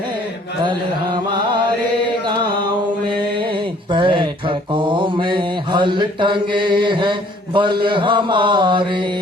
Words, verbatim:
कल हमारे गांव में बैठकों में हल टंगे हैं बल हमारे